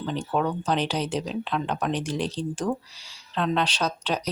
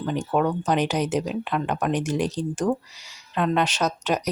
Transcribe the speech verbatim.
মানে গরম পানিটাই দেবেন, ঠান্ডা পানি দিলে কিন্তু রান্নার স্বাদটা